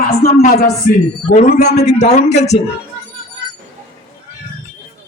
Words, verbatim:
পাঁচ নাম বাজাচ্ছি, গরুর গ্রামে কিন্তু দারুণ খেলছে।